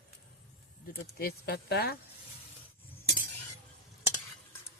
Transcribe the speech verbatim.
দুটো তেজপাতা,